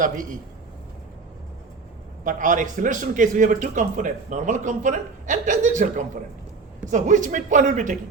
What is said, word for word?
B E. But our acceleration case, we have a two component, normal component and tangential component. So which midpoint will be taking?